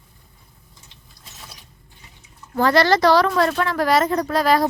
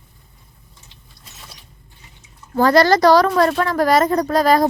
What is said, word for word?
முதல்ல துவரம் பருப்பை நம்ம விறகடுப்பில் வேக